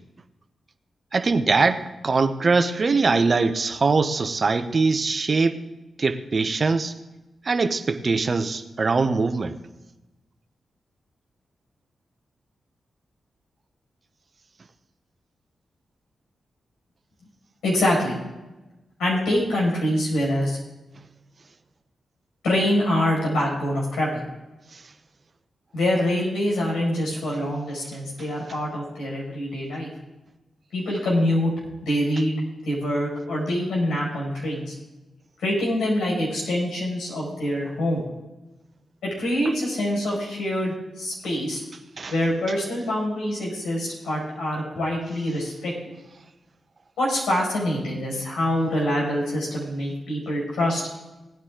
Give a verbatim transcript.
I think that contrast really highlights how societies shape their patience and expectations around movement. Exactly. And take countries whereas train are the backbone of travel. Their railways aren't just for long distance, they are part of their everyday life. People commute, they read, they work, or they even nap on trains, treating them like extensions of their home. It creates a sense of shared space where personal boundaries exist but are quietly respected. What's fascinating is how reliable systems make people trust